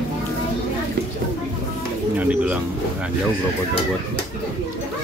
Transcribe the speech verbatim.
yang dibilang jauh berobat-obat